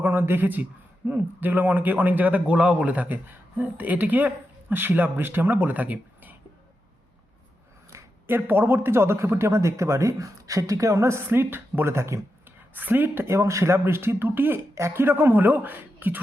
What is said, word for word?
আমরা দেখেছি, হুম যেগুলো অনেকে অনেক জায়গাতে গোলাও বলে থাকে, হ্যাঁ তো এটিকে শিলাবৃষ্টি আমরা বলে থাকি। এর পরবর্তী যে পদক্ষেপটি আমরা দেখতে পারি সেটিকে আমরা স্লিট বলে থাকি। স্লিট এবং শিলাবৃষ্টি দুটি একই রকম হলেও কিছু